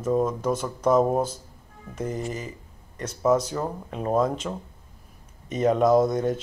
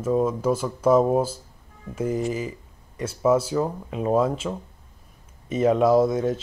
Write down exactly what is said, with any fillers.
dos octavos de espacio en lo ancho y al lado derecho